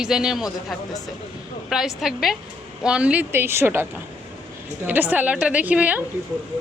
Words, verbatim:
ডিজাইনের মধ্যে থাকতেছে, প্রাইস থাকবে অনলি তেইশশো টাকা। এটা সালোয়ারটা দেখি ভাইয়া।